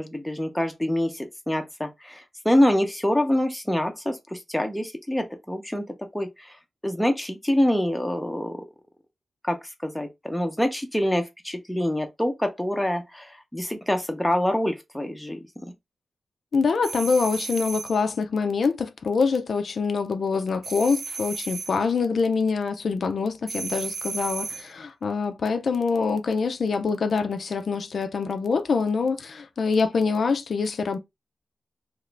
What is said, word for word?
Может быть, даже не каждый месяц снятся сны, но они всё равно снятся спустя десять лет. Это, в общем-то, такой значительный, э, как сказать-то, ну, значительное впечатление, то, которое действительно сыграло роль в твоей жизни. Да, там было очень много классных моментов прожито, очень много было знакомств, очень важных для меня, судьбоносных, я б даже сказала. А, поэтому, конечно, я благодарна всё равно, что я там работала, но, э, я поняла, что если раб